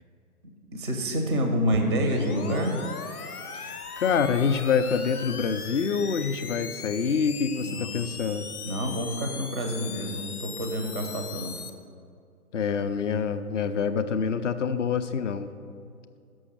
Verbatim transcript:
Você, você tem alguma ideia de lugar? Cara, a gente vai pra dentro do Brasil ou a gente vai sair? O que que você tá pensando? Não, vamos ficar aqui no Brasil mesmo. Não tô podendo gastar tanto. É, a minha, minha verba também não tá tão boa assim, não.